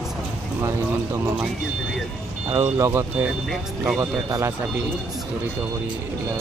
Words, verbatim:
আমাৰ হিমন্ত মামাই আৰু লগতে লগতে তালা চাবি জড়িত কৰি এইবিলাক